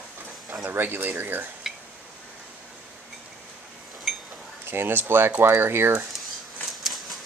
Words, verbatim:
on the regulator here. Okay, and this black wire here